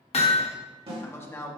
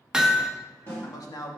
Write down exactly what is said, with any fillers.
I must now